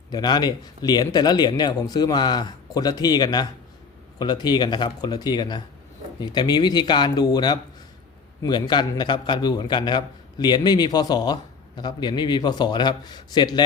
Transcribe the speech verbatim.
เดี๋ยวนะนี่เหรียญแต่ละเหรียญเนี่ยผมซื้อมาคนละที่กันนะคนละที่กันนะครับคนละที่กันนะนี่แต่มีวิธีการดูนะครับเหมือนกันนะครับการดูเหมือนกันนะครับเหรียญไม่มีพศนะครับเหรียญไม่มีพศนะครับเสร็จแล้ว